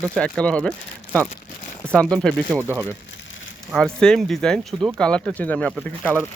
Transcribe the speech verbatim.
হচ্ছে এক কালার হবে, সান্তন ফেব্রিক্সের মধ্যে হবে। আর সেম ডিজাইন, শুধু কালারটা চেঞ্জ। আমি আপনাদেরকে কালার